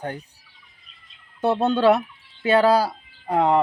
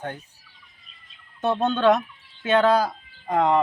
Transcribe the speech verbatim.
Size. তো বন্ধুরা পেয়ারা